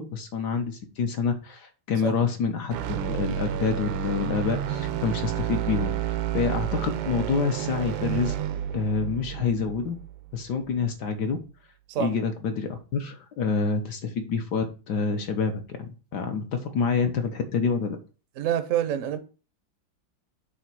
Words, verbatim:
بس وأنا عندي ستين سنة صح. كميراث من أحد ال الأجداد وال والآباء، فمش هاستفيد بيهم. فأعتقد موضوع السعي في الرزق آآ مش هيزوّده، بس ممكن يستعجله، ييجي صح. لك بدري أكتر، آآ تستفيد بيه في وقت آه، شبابك يعني. فمتّفق معايا أنت في الحتّة دي والّا لأ؟ لا فعلًا أنا